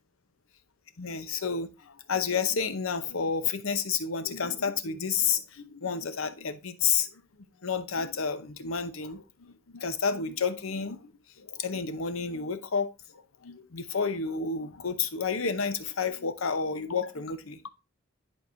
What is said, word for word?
Eh, so as you are saying now, for fitnesses you want, you can start with these ones that are a bit not that um, demanding. You can start with jogging early in the morning. You wake up before you go to. Are you a nine to five worker or you work remotely?